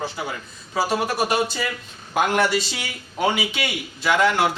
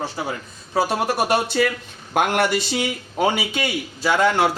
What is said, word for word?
প্রশ্ন করেন। প্রথমত কথা হচ্ছে বাংলাদেশি অনেকেই যারা নর্থ